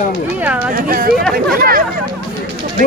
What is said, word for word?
Iya, lagi gizi.